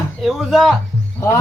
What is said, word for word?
એવું છે?